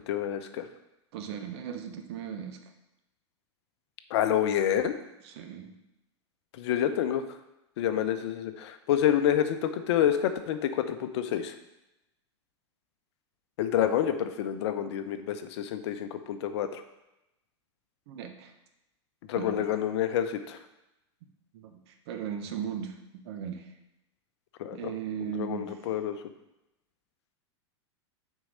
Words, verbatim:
te obedezca. Pues el ejército que me obedezca. ¿A lo bien? Sí. Pues yo ya tengo. Se llama el S S C. Poseer un ejército que te obedezca, treinta y cuatro punto seis. El dragón, yo prefiero el dragón diez mil veces, sesenta y cinco punto cuatro. Eh, El dragón le ganó un ejército. Pero en su mundo, hágale. Claro, un Eh, dragón re poderoso.